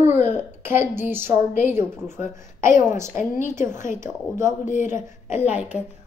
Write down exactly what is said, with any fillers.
Candy Tornado proeven. En jongens, en niet te vergeten om te abonneren en liken.